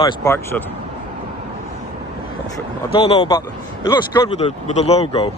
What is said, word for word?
Nice bike shed. I don't know about, it looks good with the with the logo.